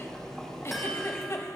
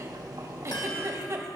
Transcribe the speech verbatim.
(no speech)